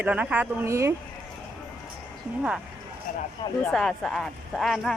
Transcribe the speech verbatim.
แล้วนะคะตรงนี้นี่ค่ะดูสะอาดสะอาดสะอาดนะ